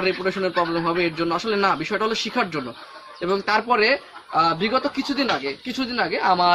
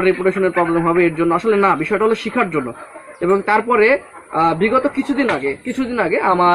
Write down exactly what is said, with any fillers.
রেপুটেশনের problem হবে এর জন্য, আসলে না, বিষয়টা হলো শেখার জন্য। এবং তারপরে বিগত কিছুদিন আগে কিছুদিন আগে আমার